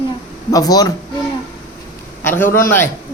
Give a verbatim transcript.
বাফর আর কেউ নাই